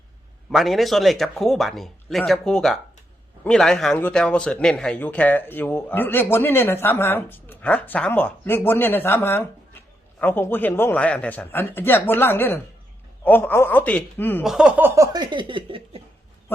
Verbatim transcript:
บาดนี้ในส่วนเลขจับคู่บาดนี้เลขจับคู่กะมีหลายหางอยู่แต่ว่าบ่เสิร์ชเน้นให้อยู่แค่อยู่เลขบนนี่เน้นให้สามหางฮะสามบ่เลขบนเน้นให้สามหางเอาผมก็เห็นวงหลายอันแต่สั่นอันแยกบนล่างเด้อโอ้เอาเอาติโอ้ย